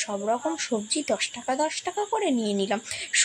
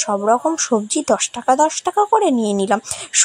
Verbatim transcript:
সব রকম সবজি দশ টাকা দশ টাকা করে নিয়ে নিলাম।